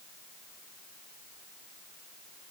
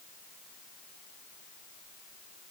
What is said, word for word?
(no speech)